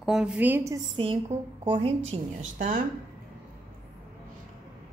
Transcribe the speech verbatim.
com vinte e cinco correntinhas, tá?